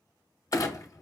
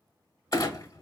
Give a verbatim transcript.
(no speech)